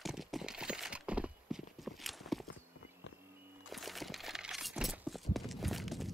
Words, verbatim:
(no speech)